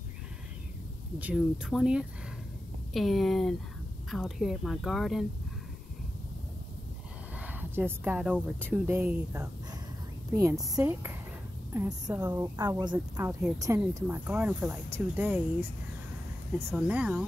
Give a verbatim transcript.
June twentieth, and out here at my garden, I just got over two days of being sick, and so I wasn't out here tending to my garden for like two days, and so now